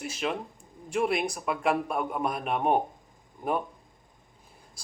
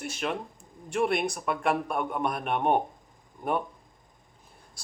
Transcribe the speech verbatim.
position during sa pagkanta og amahan namo, no?